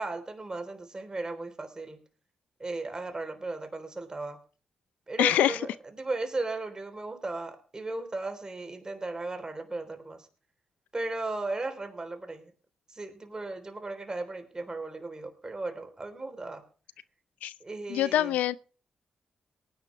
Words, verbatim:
alto nomás, entonces era muy fácil eh, agarrar la pelota cuando saltaba. Era, era- tipo, eso era lo único que me gustaba. Y me gustaba así intentar agarrar la pelota nomás. Pero era re malo por ahí. Sí, tipo, yo me acuerdo que nadie por ahí quería jugar vóley conmigo. Pero bueno, a mí me gustaba. Yo Y también,